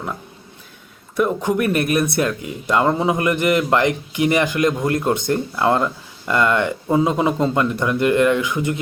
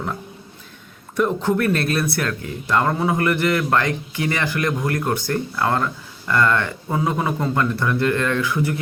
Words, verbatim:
না, তো খুবই নেগলেন্সি আর কি। তো আমার মনে হলো যে বাইক কিনে আসলে ভুলই করছি। আমার অন্য কোনো কোম্পানি, ধরেন যে এর আগে সুজুকি